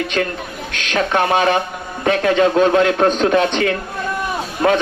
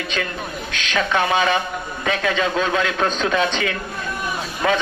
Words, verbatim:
Shaka Mara, দেখা যাক গোলবারে প্রস্তুত আছেন।